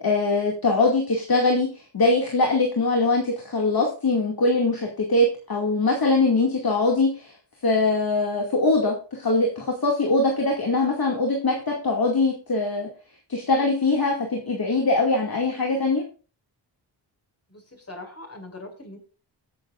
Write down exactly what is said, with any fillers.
آآ تقعدي تشتغلي، ده يخلق لِك نوع اللي هو أنتِ اتخلّصتِ من كل المشتتات، أو مثلًا إن أنتِ تقعدي في في أوضة تخل تخصصي أوضة كده كأنها مثلًا أوضة مكتب تقعدي ت تشتغلي فيها، فتبقي بعيدة أوي عن أي حاجة تانية؟ بُصّي بصراحة أنا جرّبت الاتنين.